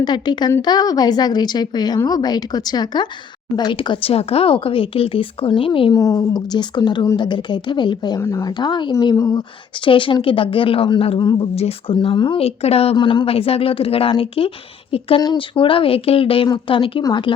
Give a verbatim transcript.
థర్టీకి అంతా వైజాగ్ రీచ్ అయిపోయాము. బయటకు వచ్చాక బయటకు వచ్చాక ఒక వెహికల్ తీసుకొని మేము బుక్ చేసుకున్న రూమ్ దగ్గరికి అయితే వెళ్ళిపోయాము అన్నమాట. మేము స్టేషన్కి దగ్గరలో ఉన్న రూమ్ బుక్ చేసుకున్నాము. ఇక్కడ మనం వైజాగ్లో తిరగడానికి ఇక్కడ నుంచి కూడా వెహికల్ డే మొత్తానికి మాట్లా